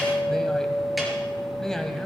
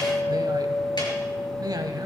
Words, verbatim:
May I? May I?